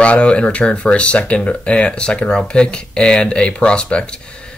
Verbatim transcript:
in return for a second uh, second round pick and a prospect.